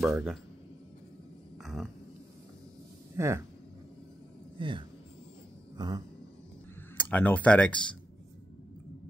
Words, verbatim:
burger. Uh-huh. Yeah. Yeah. Uh-huh. I know FedEx